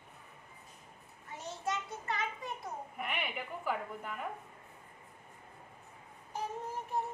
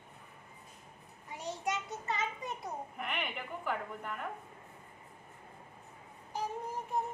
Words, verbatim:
আর এটা কি কাটবে তো? হ্যাঁ, এটাকেও কাটবো, দাঁড়াও।